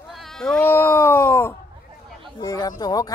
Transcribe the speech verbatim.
โอ้นี่ครับตัวหก